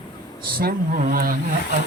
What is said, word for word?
Semua